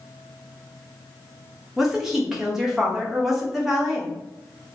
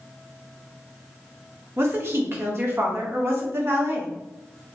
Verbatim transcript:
Was it he killed your father, or was it the valet?